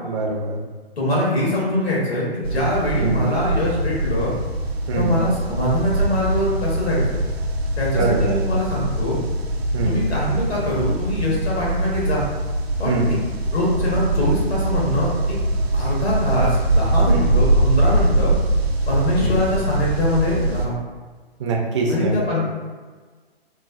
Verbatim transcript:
बरोबर. तुम्हाला हे समजून घ्यायचंय, की ज्यावेळी हं. मला यश भेटलं, तर हं. मला समाधानाच्या मार्गावर कसं जायचं? त्याच्यासाठी मी बरोबर. तुम्हाला सांगतो, तुम्ही हं. काही नका करू, तुम्ही यशच्या पाठीमागे जा. पण हं. एक रोजचे ना चोवीस तासामधनं एक अर्धा तास, दहा मिनिटं, पंधरा मिनिटं हं. परमेश्वराच्या सानिध्यामध्ये राहा. नक्कीच, आणि त्या नक्कीच. पर